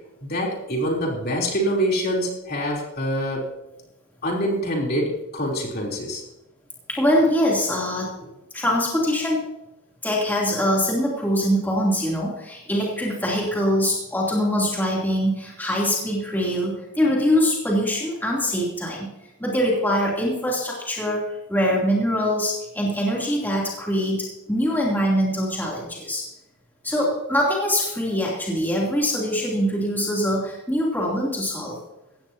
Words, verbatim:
that even the best innovations have uh, unintended consequences. Well, yes, uh, transportation tech has uh, similar pros and cons, you know. Electric vehicles, autonomous driving, high speed rail, they reduce pollution and save time, but they require infrastructure, rare minerals, and energy that create new environmental challenges. So, nothing is free actually. Every solution introduces a new problem to solve.